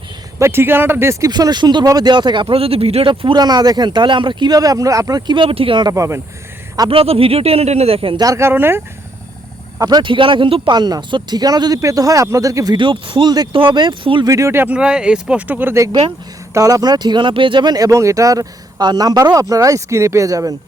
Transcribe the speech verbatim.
ভাই ঠিকানাটা ডেসক্রিপশনে সুন্দরভাবে দেওয়া থাকে, আপনারা যদি ভিডিওটা পুরো না দেখেন তাহলে আমরা কীভাবে আপনারা আপনারা কীভাবে ঠিকানাটা পাবেন? আপনারা তো ভিডিও টেনে টেনে দেখেন, যার কারণে আপনারা ঠিকানা কিন্তু পান না। সো ঠিকানা যদি পেতে হয় আপনাদেরকে ভিডিও ফুল দেখতে হবে, ফুল ভিডিওটি আপনারা স্পষ্ট করে দেখবেন, তাহলে আপনারা ঠিকানা পেয়ে যাবেন এবং এটার নাম্বারও আপনারা স্ক্রিনে পেয়ে যাবেন।